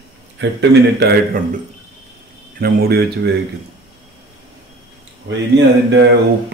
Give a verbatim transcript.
എട്ട് മിനിറ്റ് ആയിട്ടുണ്ട്. ഇങ്ങനെ മൂടി വെച്ച് വേവിക്കുന്നു. അപ്പോൾ ഇനി അതിൻ്റെ ഉപ്പ്